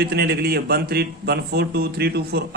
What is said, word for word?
इतने लिख लिए one three one four to three to four